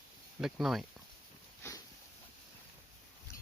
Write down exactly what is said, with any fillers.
เล็กน้อย